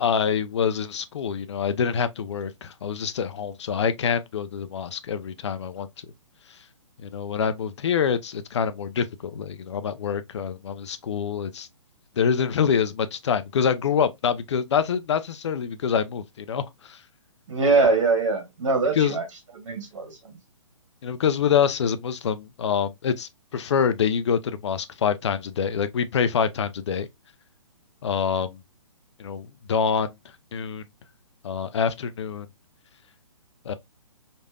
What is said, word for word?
I was in school, you know, I didn't have to work. I was just at home, so I can't go to the mosque every time I want to. You know, when I moved here, it's it's kind of more difficult. Like, you know, I'm at work, uh, I'm in school. It's there isn't really as much time because I grew up, not because not not necessarily because I moved, you know. Yeah, yeah, yeah. No, that's Because facts. That makes a lot of sense. you know, because with us as a Muslim, um, it's preferred that you go to the mosque five times a day. Like we pray five times a day. Um, you know, dawn, noon, uh, afternoon, uh,